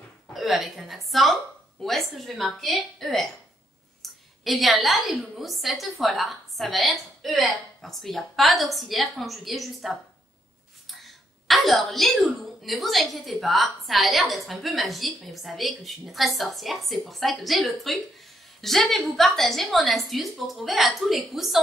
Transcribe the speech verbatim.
E avec un accent, où est-ce que je vais marquer E R? Eh bien là, les loulous, cette fois-là, ça va être E R, parce qu'il n'y a pas d'auxiliaire conjugué juste avant. Alors, les loulous, ne vous inquiétez pas, ça a l'air d'être un peu magique, mais vous savez que je suis une maîtresse sorcière, c'est pour ça que j'ai le truc. Je vais vous partager mon astuce pour trouver à tous les coups son